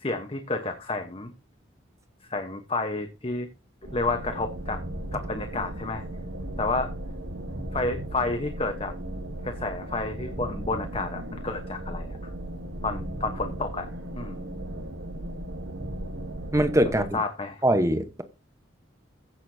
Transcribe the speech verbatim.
เสียงที่เกิดจากแสงแสงไฟที่เรียกว่ากระทบจากกับบรรยากาศใช่ไหมแต่ว่าไฟไฟที่เกิดจากกระแสไฟที่บนบนอากาศอ่ะมันเกิดจากอะไรอ่ะตอนตอนฝนตกอ่ะอืมมันเกิดการทราบไหมปล่อย